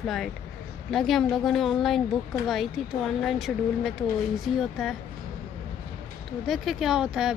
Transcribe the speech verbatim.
Flight. हालांकि हम लोगों ने ऑनलाइन बुक करवाई थी, तो ऑनलाइन शेड्यूल में तो इजी होता है, तो देखें क्या होता है।